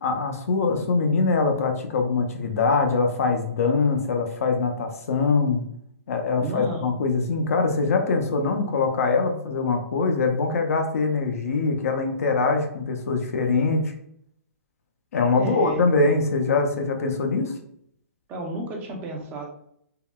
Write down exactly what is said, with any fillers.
A, a sua, a sua menina, ela pratica alguma atividade? Ela faz dança? Ela faz natação? e- Ela faz alguma Não. coisa assim? Cara, você já pensou não em colocar ela para fazer alguma coisa? É bom que ela gaste energia, que ela interage com pessoas diferentes. É uma boa É, também. Você já, você já pensou nisso? então, nunca tinha pensado